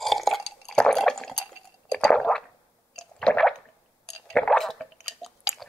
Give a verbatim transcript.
(no speech)